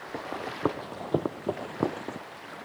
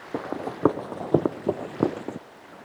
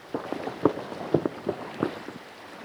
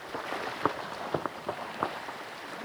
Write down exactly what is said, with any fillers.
(no speech)